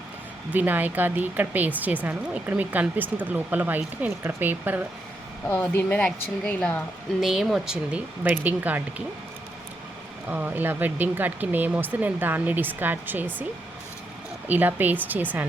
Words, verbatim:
వినాయకది ఇక్కడ పేస్ట్ చేశాను. ఇక్కడ మీకు కనిపిస్తుంది కదా లోపల వైట్, నేను ఇక్కడ పేపర్ దీని మీద యాక్చువల్గా ఇలా నేమ్ వచ్చింది వెడ్డింగ్ కార్డ్కి, ఇలా వెడ్డింగ్ కార్డ్కి నేమ్ వస్తే నేను దాన్ని డిస్కార్డ్ చేసి ఇలా పేస్ట్ చేశాను.